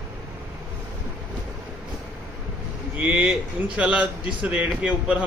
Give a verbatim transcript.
ये इंशाल्लाह जिस रेट के ऊपर हम